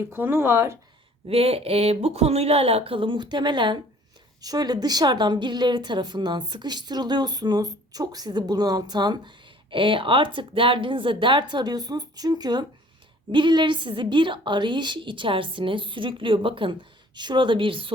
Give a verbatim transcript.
konu var ve e, bu konuyla alakalı muhtemelen şöyle dışarıdan birileri tarafından sıkıştırılıyorsunuz. Çok sizi bunaltan, e, artık derdinize dert arıyorsunuz. Çünkü birileri sizi bir arayış içerisine sürüklüyor. Bakın şurada bir soru.